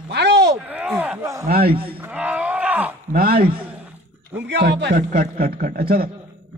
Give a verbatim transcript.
मारो nice nice cut cut cut cut cut अच्छा था।